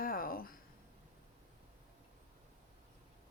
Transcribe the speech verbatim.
Wow.